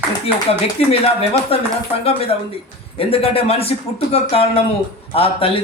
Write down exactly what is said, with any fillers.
ప్రతి ఒక్క వ్యక్తి మీద, వ్యవస్థ మీద, సంఘం మీద ఉంది. ఎందుకంటే మనిషి పుట్టుక కారణము ఆ తల్లి